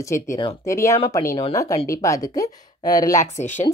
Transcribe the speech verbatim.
சேர்த்திடணும். தெரியாமல் பண்ணினோன்னா கண்டிப்பாக அதுக்கு ரிலாக்ஸேஷன்